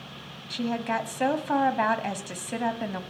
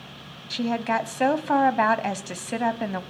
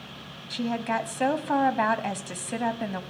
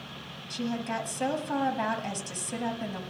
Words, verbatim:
She had got so far about as to sit up in the